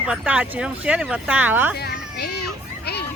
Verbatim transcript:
Bata, tinha um cheiro de bata, ó.